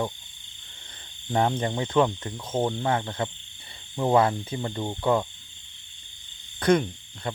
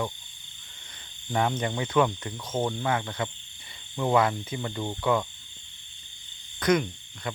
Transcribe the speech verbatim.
น้ำยังไม่ท่วมถึงโคนมากนะครับเมื่อวานที่มาดูก็ครึ่งนะครับ